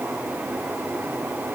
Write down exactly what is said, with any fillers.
(no speech)